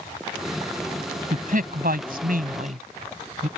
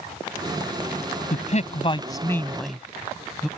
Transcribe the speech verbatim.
The pick bites meanly, but